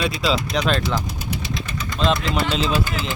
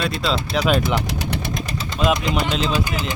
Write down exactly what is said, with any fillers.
तिथं त्या साईडला बघा आपली मंडळी बसलेली आहे.